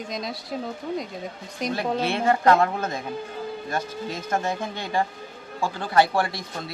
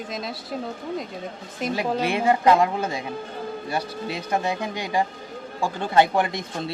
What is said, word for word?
design আসছে নতুন, এই যে দেখুন সিম্পল এর মধ্যে কালারগুলো দেখেন, জাস্ট ড্রেসটা দেখেন যে এটা কতটুকু হাই কোয়ালিটি স্টোন